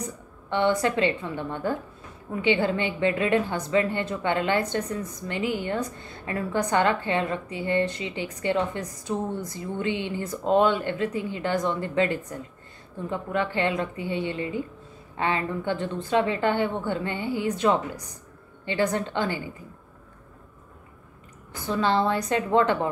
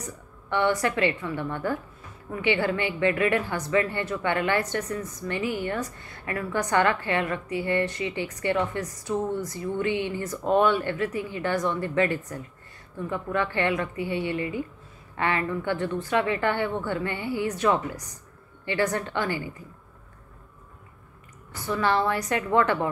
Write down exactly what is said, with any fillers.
Separate from the mother. उनके घर में एक बेड रिडन हस्बैंड है जो पैरालाइज्ड है सिंस मेनी ईयर्स एंड उनका सारा ख्याल रखती है। She takes care of his stools, urine, his all everything he does on the bed itself. तो उनका पूरा ख्याल रखती है ये लेडी। एंड उनका जो दूसरा बेटा है वो घर में है, he is jobless, he doesn't earn anything. So now I said what about